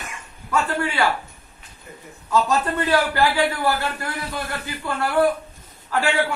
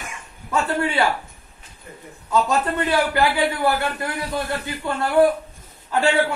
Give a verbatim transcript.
పచ్చ మీడియా ఆ పచ్చ మీడియా ప్యాకేజ్ అక్కడ తెలుగుదేశం అక్కడ తీసుకున్నారు అట్లాగే